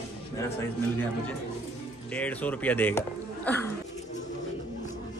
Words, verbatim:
मेरा साइज मिल गया मुझे, डेढ़ सौ रुपया देगा।